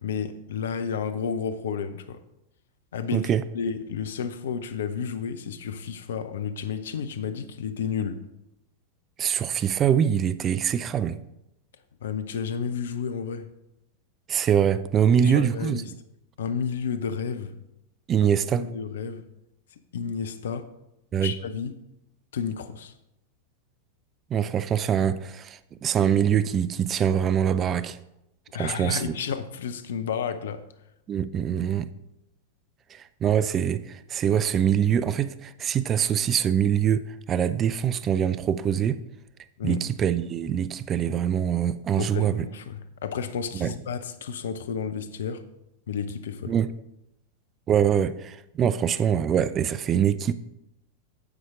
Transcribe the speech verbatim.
Mais là, il y a un gros, gros problème, tu vois. Abed Ok. Bile, le seul fois où tu l'as vu jouer, c'est sur FIFA en Ultimate Team et tu m'as dit qu'il était nul. Sur FIFA, oui, il était exécrable. Ouais, mais tu l'as jamais vu jouer en vrai. C'est vrai. Mais au milieu, Un du coup, je sais- réaliste, un milieu de rêve, un Iniesta. milieu de rêve, c'est Iniesta, Ah oui. Xavi, Toni Kroos. Non, franchement, c'est un, c'est un milieu qui, qui tient vraiment la baraque. Franchement, Ah, il c'est. tient plus qu'une baraque là. Mm, mm, mm. Non, ouais, c'est, c'est ouais, ce milieu. En fait, si tu associes ce milieu à la défense qu'on vient de proposer, Hmm. l'équipe, elle est, l'équipe, elle est vraiment euh, injouable. Complètement folle. Après, je pense qu'ils se Ouais. battent tous entre eux dans le vestiaire, mais l'équipe est folle. Mm. Ouais, ouais, ouais. Non, franchement, euh, ouais, et ça fait une équipe.